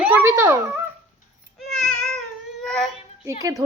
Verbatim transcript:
করবি তো একে